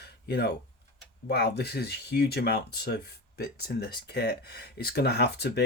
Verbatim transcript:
you know, wow, this is huge amounts of bits in this kit. It's going to have to be